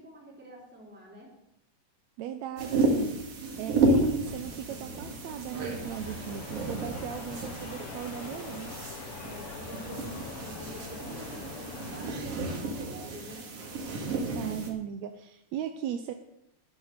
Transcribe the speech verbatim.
Tem uma recreação lá, né? Verdade. É, e aí você não fica tão cansada no final do dia, porque vai ter alguém para poder ficar olhando lá. Verdade, amiga. E aqui, você